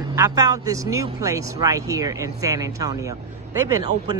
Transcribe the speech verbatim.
I found this new place right here in San Antonio. They've been open